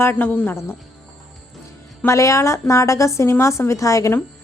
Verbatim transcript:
ഉദ്ഘാടനവും നടന്നു. മലയാള നാടക സിനിമാ സംവിധായകനും